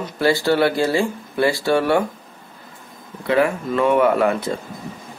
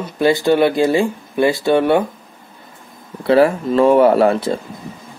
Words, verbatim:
play స్టోర్లోకి వెళ్ళి play స్టోర్లో ఇక్కడ నోవా లాంచర్